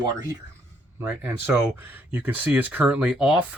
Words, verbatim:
water heater, right? And so you can see it's currently off.